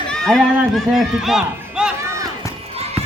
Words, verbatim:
Ayan na si Sir Sika.